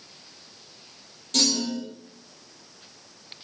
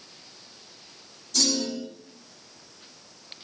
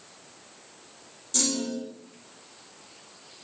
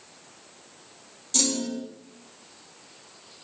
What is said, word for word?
(no speech)